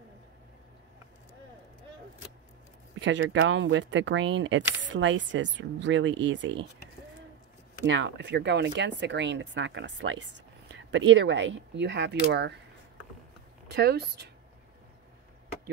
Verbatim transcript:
Because you're going with the green, it slices really easy. Now, if you're going against the green, it's not going to slice. But either way, you have your toast,